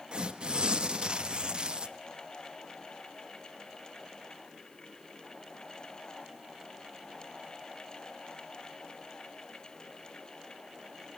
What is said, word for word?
(no speech)